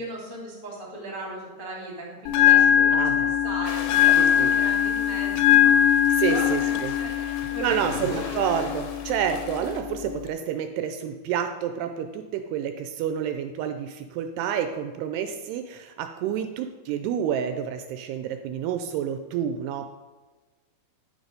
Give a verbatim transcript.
Io non son disposta a tollerarlo tutta la vita, capito? Adesso lo Ah. posso passare, però Sì, sì. tre anni e mezzo Sì, però sì, sì. No, vorrei no, son risolverlo. d'accordo. Certo, allora forse potreste mettere sul piatto proprio tutte quelle che sono le eventuali difficoltà e i compromessi a cui tutti e due dovreste scendere, quindi non solo tu, no?